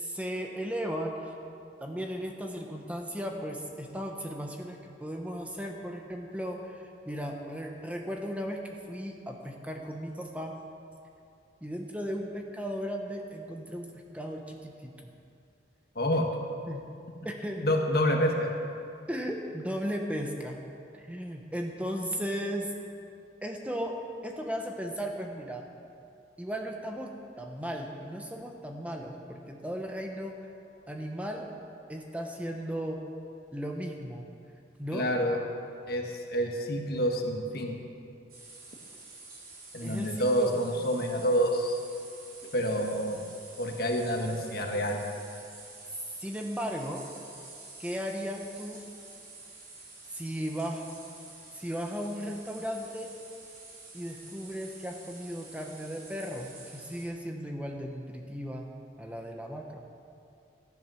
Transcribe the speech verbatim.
se elevan también en esta circunstancia, pues estas observaciones que podemos hacer. Por ejemplo, mira, recuerdo una vez que fui a pescar con mi papá y dentro de un pescado grande encontré un pescado chiquitito. Oh, Do doble pesca. Doble pesca. Entonces, esto, esto me hace pensar, pues mira, igual no estamos tan mal, no somos tan malos, porque todo el reino animal está haciendo lo mismo, ¿no? Claro, es el ciclo sin fin, en donde todos consumen a todos, pero porque hay una necesidad real. Sin embargo, ¿qué harías tú si vas, si vas a un restaurante y descubres que has comido carne de perro, que sigue siendo igual de nutritiva a la de la vaca?